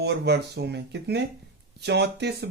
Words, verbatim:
और वर्षों में, कितने, चौंतीस